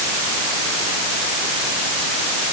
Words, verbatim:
(no speech)